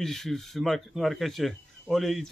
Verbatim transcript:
Widzisz w markecie olej i